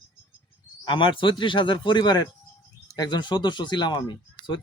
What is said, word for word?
আমার ছত্রিশ হাজার পরিবারের একজন সদস্য ছিলাম আমি।